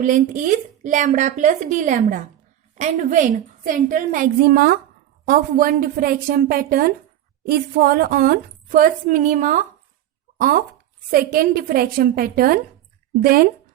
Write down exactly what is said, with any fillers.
length is lambda plus d lambda. And when central maxima of one diffraction pattern is fall on first minima of second diffraction pattern, then